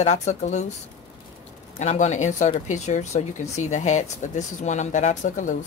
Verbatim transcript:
that I took a loose. And I'm going to insert a picture so you can see the hats. But this is one of them that I took a loose.